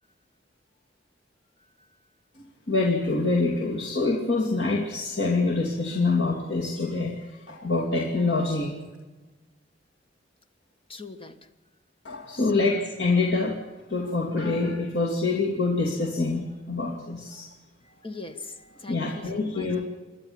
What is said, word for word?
Very true, very true. So it was nice having a discussion about this today, about technology. True that. So let's So, end it up to, for today. It was really good discussing about this. yes, thank Yeah, you so thank much. you.